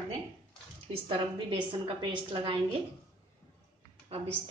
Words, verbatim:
इस तरफ भी बेसन का पेस्ट लगाएंगे। अब इस